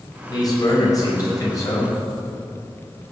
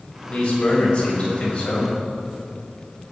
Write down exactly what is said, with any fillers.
At least Bernard seemed to think so.